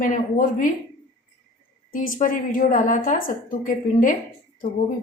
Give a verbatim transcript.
मैंने और भी तीज पर ही वीडियो डाला था सत्तू के पिंडे, तो वो भी